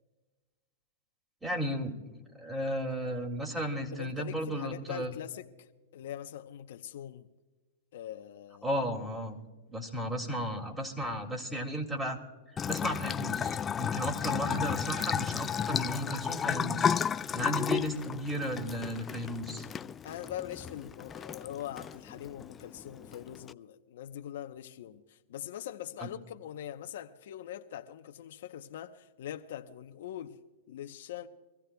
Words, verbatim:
يعني آه مثلا من طب انت الترندات ليك في برضو اللي الحاجات بقى ت- الكلاسيك اللي هي مثلا ام كلثوم؟ اه اه اه بسمع بسمع بسمع بس يعني امتى بقى؟ بسمع فيروز، يمكن اكتر واحدة بسمعها، مش اكتر من ام كلثوم، فيروز. انا عندي بلاي ليست كبيرة ل- لفيروز. انا بقى ماليش في الاغنيه اللي هو عبد الحليم وام كلثوم وفيروز والناس دي كلها، ماليش فيهم. بس مثلا بسمع لهم كام اغنيه. مثلا في اغنيه بتاعت ام كلثوم مش فاكر اسمها، اللي هي بتاعت ونقول للشمس